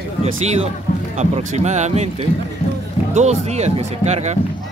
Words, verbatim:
Y ha sido aproximadamente dos días que se carga